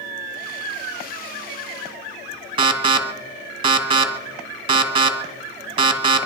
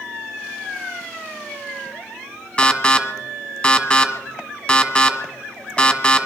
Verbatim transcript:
(no speech)